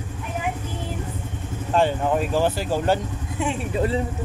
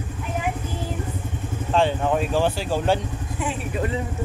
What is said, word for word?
Ayan, Vince. Alin, ako igawas o igaulan. Igaulan mo to.